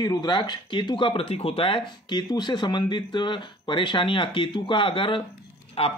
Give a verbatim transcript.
रुद्राक्ष केतु का प्रतीक होता है। केतु से संबंधित परेशानियां, केतु का अगर आप